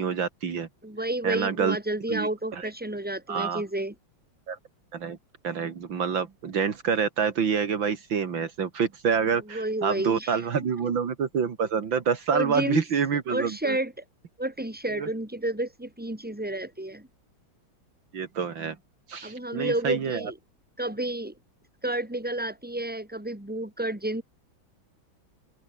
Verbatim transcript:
हो जाती है, वही है वही ना? बहुत जल्दी गलती आउट ऑफ करेक्ट, फैशन हो जाती हैं हाँ, चीजें। Correct correct. मतलब जेंट्स का रहता है तो ये है कि भाई सेम है, सेम फिक्स है। अगर वही आप वही। दो साल बाद भी बोलोगे तो सेम पसंद है, दस और साल बाद भी जीन्स सेम ही और पसंद है। शर्ट और टी शर्ट, उनकी तो बस ये तीन चीजें रहती हैं। ये तो है। अब हम नहीं लोगों सही है की यार। कभी स्कर्ट निकल आती है, कभी बूट कट जींस